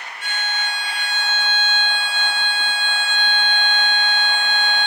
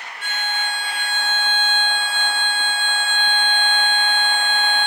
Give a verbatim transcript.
(no speech)